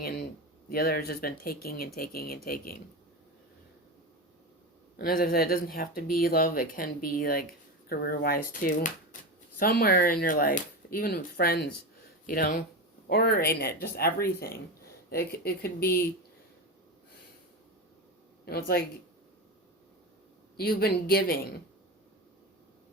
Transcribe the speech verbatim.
and the other has just been taking and taking and taking. And as I said, it doesn't have to be love. It can be, like, career-wise, too. Somewhere in your life, even with friends, you know, or in it, just everything. It, it could be, you know, it's like you've been giving